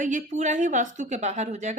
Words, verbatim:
ये पूरा ही वास्तु के बाहर हो जाएगा।